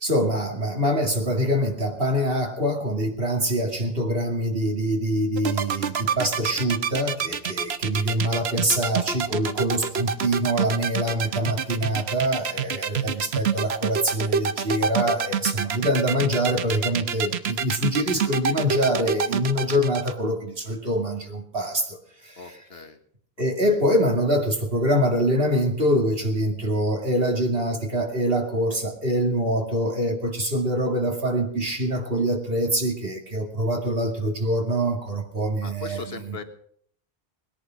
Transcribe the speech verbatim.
Insomma, m'ha m'ha messo praticamente a pane e acqua con dei pranzi a cento grammi di di di di di pasta asciutta che che che mi vien male a pensarci, col con lo spuntino, la mela a metà mattinata, ehm, rispetto alla colazione leggera, e insomma mi vien da mangiare praticamente mi mi suggeriscono di mangiare in una giornata quello che di solito mangio in un pasto. Okay. E e poi m'hanno dato 'sto programma d'allenamento dove c'ho dentro e la ginnastica, e la corsa, e il nuoto, e poi ci son de robe da fare in piscina con gli attrezzi che che ho provato l'altro giorno, ancora un po' mi Ma questo è sempre